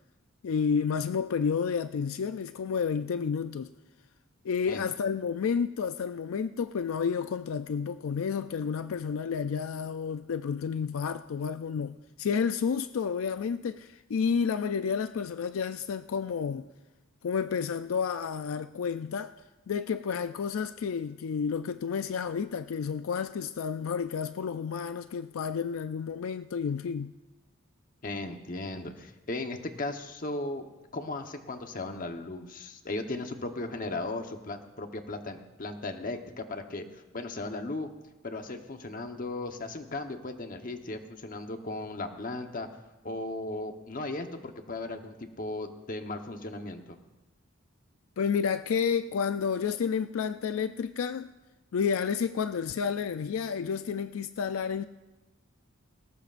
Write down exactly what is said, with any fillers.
Eh, máximo periodo de atención es como de veinte minutos. Eh, Ok. hasta el momento, hasta el momento, pues no ha habido contratiempo con eso, que alguna persona le haya dado de pronto un infarto o algo, no. Si es el susto, obviamente, y la mayoría de las personas ya están como, como empezando a, a dar cuenta de que pues hay cosas que, que lo que tú me decías ahorita, que son cosas que están fabricadas por los humanos, que fallan en algún momento y en fin. Entiendo. En este caso, ¿cómo hacen cuando se van la luz? Ellos tienen su propio generador, su pla- propia planta, planta eléctrica para que, bueno, se va la luz, pero hacer funcionando, se hace un cambio pues de energía, y sigue funcionando con la planta, o no hay esto porque puede haber algún tipo de mal funcionamiento. Pues mira que cuando ellos tienen planta eléctrica, lo ideal es que cuando él se va la energía, ellos tienen que instalar en